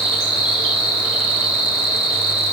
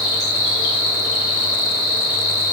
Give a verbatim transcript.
(no speech)